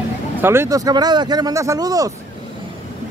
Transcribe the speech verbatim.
Saluditos, camaradas, ¿quieren mandar saludos?